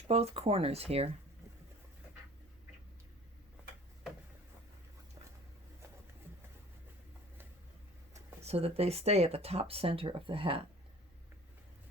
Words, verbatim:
both corners here. So that they stay at the top center of the hat.